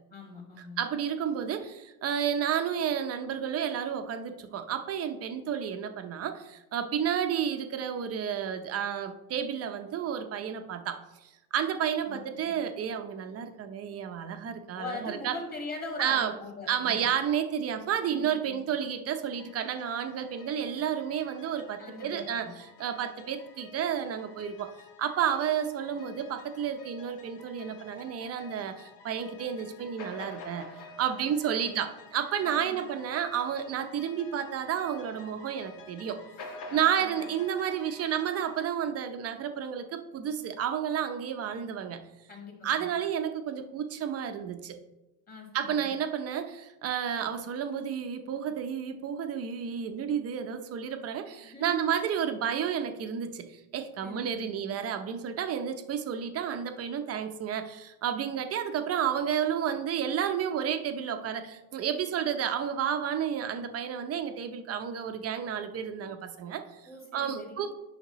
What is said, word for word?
ஆமா, ஆமா. அப்படி இருக்கும்போது, அ நானும் என் நண்பர்களும் எல்லாரும் உட்காந்துட்டுருக்கோம். அப்ப என் பெண் தோழி என்ன பண்ணா, அ பின்னாடி இருக்கிற ஒரு அ டேபிள்ல வந்து ஒரு பையன பார்த்தா. அந்த பையன ம். பார்த்துட்டு, "ஏய் அவங்க நல்லா இருக்காங்க. ஏய் அவ அழகா இருக்கா, ஓ! அழகா அது இருக்கா." முகம் தெரியாத ஒரு ஆ ஆள் அவங்க. ஆமா. ம். யாருன்னே தெரியாம அது இன்னொரு பெண் தோழி கிட்ட சொல்லிட்டு இருக்கா. நாங்க ஆண்கள், பெண்கள் எல்லாருமே வந்து ஒரு பத்து பேரு அ அ பத்து பேர் கிட்ட நாங்க போயிருக்கோம். அப்ப அவ சொல்லும்போது, பக்கத்துல இருக்க இன்னொரு பெண் தோழி என்ன பண்ணாங்க, நேரா அந்த பையன்கிட்ட எந்திரிச்சு போய், "நீ நல்லா இருக்க." அப்படின்னு சொல்லிட்டா. அப்ப நான் என்ன பண்ணேன், அவன் நான் திரும்பி பார்த்தா தான் அவங்களோட முகம் எனக்கு தெரியும். நான் இருந் இந்த மாரி விஷயம் நம்ம தான் அப்ப தான் அந்த நகரப்புறங்களுக்கு புதுசு. அவங்கலாம் அங்கேயே வாழ்ந்தவங்க. கண்டிப்பா, அதனால கண்டிப்பா. எனக்கு கொஞ்சம் கூச்சமா இருந்துச்சு. ஆ அப்ப சரிங்க. நான் என்ன பண்ணேன், அ அவ சொல்லும்போது, "ஏய் போகாத, ஏய் போகாத, ஏய் என்னடி இது ஏதாவது சொல்லிற போறாங்க." நான் அந்த மாதிரி ஒரு பயம் எனக்கு இருந்துச்சு. "ஏய் கம்முனு சரிங்க. இரு நீ வேற" அப்படின்னு சொல்லிட்டு அவ எந்திரிச்சு போய் சொல்லிட்டா. அந்த பையனும் தேங்க்ஸ்ங்க அப்படிங்காட்டி, அதுக்கப்புறம் அவங்களும் வந்து எல்லாருமே ஒரே டேபிள்ல உட்கார ம் எப்படி சொல்றது? அவங்க வா வான்னு அந்த பையன வந்து எங்க டேபிள்க்கு அவங்க ஒரு கேங் நாலு பேர் இருந்தாங்க பசங்க. ஓ! சரி, அம் சரி. கூப்